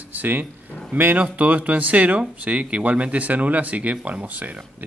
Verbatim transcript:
¿sí? Menos todo esto en cero, ¿sí? Que igualmente se anula, así que ponemos cero.